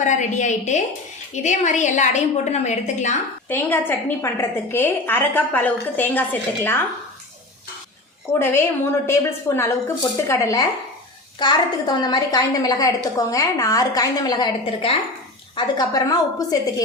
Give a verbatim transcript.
சூப்பராக ரெடி ஆகிட்டு இதே மாதிரி எல்லா அடையும் போட்டு நம்ம எடுத்துக்கலாம். தேங்காய் சட்னி பண்ணுறதுக்கு அரை கப் அளவுக்கு தேங்காய் சேர்த்துக்கலாம். கூடவே மூணு டேபிள் ஸ்பூன் அளவுக்கு பொட்டுக்கடலை, காரத்துக்கு தகுந்த மாதிரி காய்ந்த மிளகாய் எடுத்துக்கோங்க. நான் ஆறு காய்ந்த மிளகாய் எடுத்திருக்கேன். அதுக்கப்புறமா உப்பு சேர்த்துக்கலாம்.